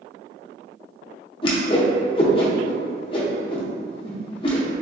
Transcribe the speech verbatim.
(no speech)